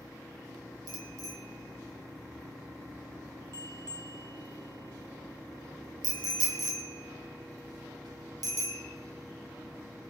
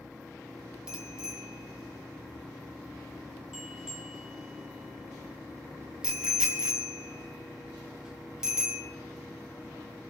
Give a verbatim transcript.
(no speech)